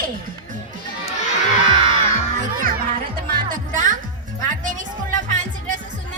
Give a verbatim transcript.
ఇక్కడ భారత మాత కూడా వాగ్దేవి స్కూల్లో ఫ్యాన్సీ డ్రెస్సెస్ ఉన్నాయి.